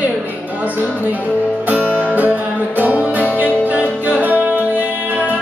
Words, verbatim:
It wasn't me.